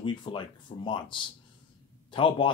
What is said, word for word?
week for like for months. Tell boss